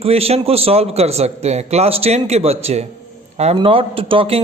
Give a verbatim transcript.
Equation को solve कर सकते हैं। क्लास टेन के बच्चे, आई एम नॉट टॉकिंग